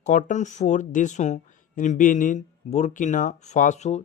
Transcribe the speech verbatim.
cotton for देशों इन Benin, Burkina Faso,